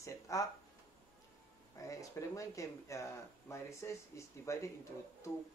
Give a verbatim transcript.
set up. My experiment can uh, my research is divided into two